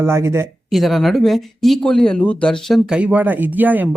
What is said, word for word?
ಲಾಗಿದೆ. ಇದರ ನಡುವೆ ಈ ಕೊಲೆಯಲು ದರ್ಶನ್ ಕೈವಾಡ ಇದೆಯಾ ಎಂಬ